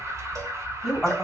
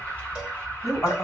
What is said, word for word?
You are